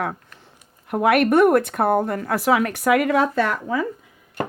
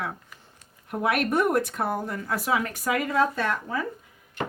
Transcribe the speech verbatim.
uh, Hawaii Blue it's called, and uh, so I'm excited about that one.